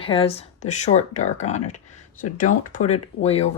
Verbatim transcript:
has the short dark on it. So don't put it way over